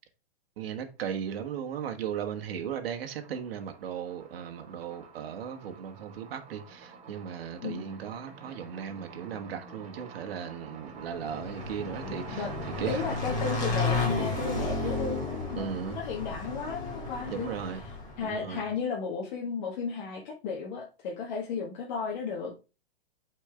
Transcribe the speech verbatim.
Nghe nó kỳ lắm luôn á, mặc dù là mình hiểu là đang cái setting là mặc đồ ờ, mặc đồ ở vùng nông thôn phía Bắc đi, nhưng mà tự nhiên có có giọng nam mà kiểu nam rặt luôn chứ không phải là là lợ hay kia nữa thì Rồi, thì kiểu ý là setting thì đẹp nha, cái đẹp chứ ừ, nó hiện đại quá chứ không phải. đúng rồi, đúng Thà rồi. thà như là một bộ phim bộ phim hài cách điệu á, thì có thể sử dụng cái voice đó được.